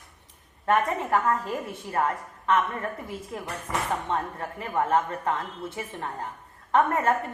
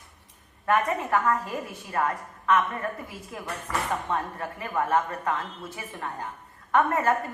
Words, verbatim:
राजा ने कहा, हे ऋषिराज, आपने रक्त बीज के वध से संबंध रखने वाला वृत्तांत मुझे सुनाया। अब मैं रक्त